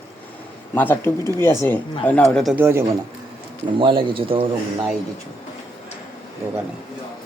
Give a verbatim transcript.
মাথার টুপি টুপি আছে না, ওটা তো দেওয়া যাবে না, ময়লা কিছু তো ওরকম নাই কিছু দোকানে।